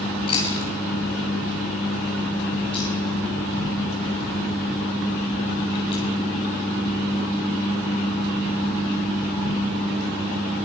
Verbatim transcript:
(no speech)